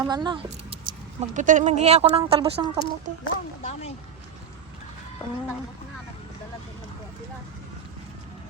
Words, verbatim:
Tama na. Magpita, maghingi ako ng talbos ng kamote. Doon, madami. Um, talbos na, nagdala din magbuha sila.